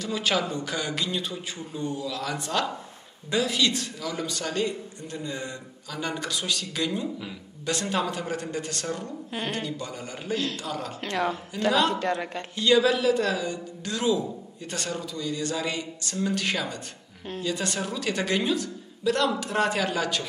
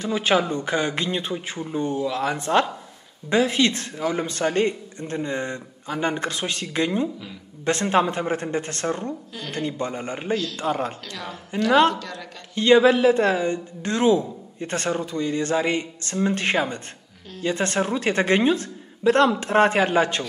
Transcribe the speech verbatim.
እንትኖች አሉ ከግኝቶች ሁሉ አንፃር በፊት አሁን ለምሳሌ እንትን አንዳንድ ቅርሶች ሲገኙ በስንት ዓመተ ምህረት እንደተሰሩ እንትን ይባላል አይደለ ይጣራል እና የበለጠ ድሮ የተሰሩት ወይ የዛሬ ስምንት ሺህ ዓመት የተሰሩት የተገኙት በጣም ጥራት ያላቸው